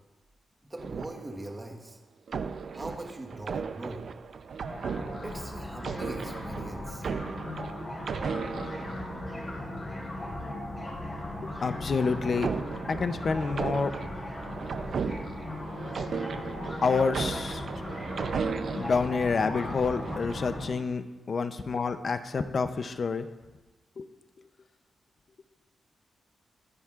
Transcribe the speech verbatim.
The more you realize how much you don't know, it's a humbling experience. Absolutely. I can spend more hours down a rabbit hole researching one small aspect of history.